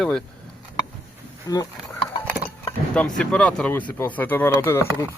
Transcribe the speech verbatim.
Ну, там сепаратор высыпался. Это, наверное, вот это, что тут